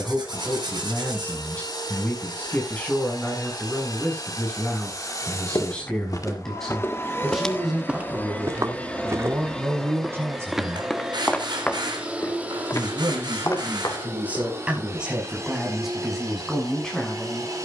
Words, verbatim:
hope to hope with landforms, and we could get to shore and not have to run the risk of this row. I was so scared about Dixie. But she isn't up a little bit, and there weren't no real chance of him. He was running, he wouldn't, he was so out of his head for gladness because he was going traveling.